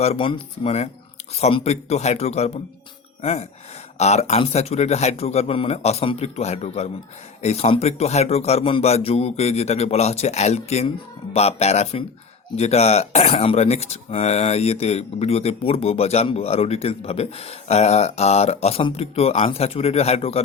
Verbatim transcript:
Carbon মানে সম্পৃক্ত hydrocarbon, হ্যাঁ, আর আনস্যাচুরেটেড হাইড্রোকার্বন মানে অসম্পৃক্ত হাইড্রোকার্বন। এই সম্পৃক্ত হাইড্রোকার্বন বা যৌগকে যেটাকে বলা হচ্ছে অ্যালকেন বা প্যারাফিন, যেটা আমরা নেক্সট ইয়েতে ভিডিওতে পড়বো বা জানবো আরও ডিটেলসভাবে। আর অসম্পৃক্ত আনস্যাচুরেটেড হাইড্রোকার্বন